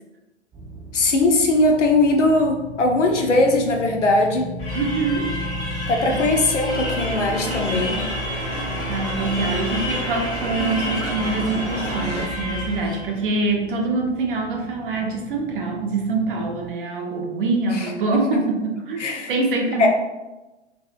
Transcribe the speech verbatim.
Sim, sim, eu tenho ido algumas vezes, na verdade, Uhum. até para conhecer um pouquinho mais também. Ah, legal. E e qual que foram as suas primeiras impressões, assim, da cidade? Porque todo mundo tem algo a falar de São Trau de São Paulo, né, algo ruim, algo bom. Tem sempre um.